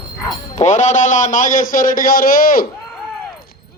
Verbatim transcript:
పోరాడాలా నాగేశ్వర రెడ్డి గారు.